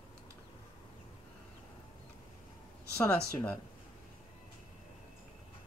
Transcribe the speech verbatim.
Sang national.